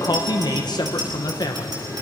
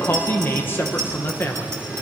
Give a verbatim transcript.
Difficulty made separate from their family.